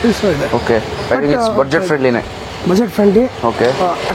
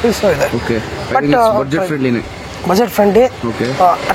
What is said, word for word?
Okay, budget ಫ್ರೆಂಡ್ಲಿನೇ budget friendly okay.